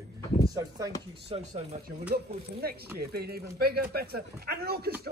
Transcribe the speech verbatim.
So thank you so, so much. And we look forward to next year being even bigger, better, and an orchestra.